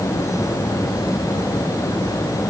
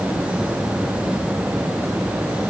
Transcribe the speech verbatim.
(no speech)